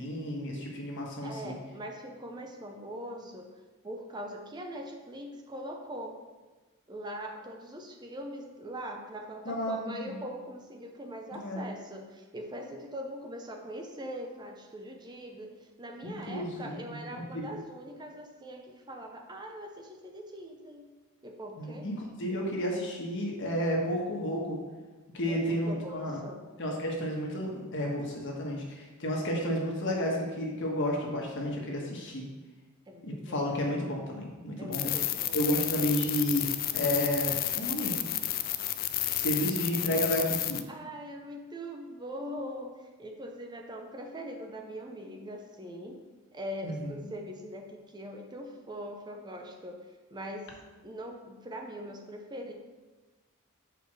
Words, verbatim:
Sim, esse tipo de animação assim. É, mas ficou mais famoso por causa que a Netflix colocou lá todos os filmes lá na plataforma e o Ah, povo conseguiu ter mais é, acesso. E foi assim que todo mundo começou a conhecer, falar de Estúdio Ghibli. Na minha época, eu inclusive, era uma das inclu- únicas assim aqui que falava, ah, eu assisti Estúdio Ghibli. E o povo, o quê? inclusive eu queria assistir é, Porco Roco, porque É tem, um- muito tem, uma, moço. tem umas questões muito. É, Urso, exatamente. Tem umas questões muito legais que, eu que que eu gosto bastante, eu queria assistir. É E muito falam que é bom. muito bom também, muito É bom mesmo. muito Eu bom. gosto também de. É, qual é o nome? Serviço de entrega da iFood. Ai, é muito bom! Inclusive, é tão preferido da minha amiga, assim. É, o, o Uhum. serviço da Kiki é muito fofo, eu gosto. Mas, não, pra mim, os meus preferidos.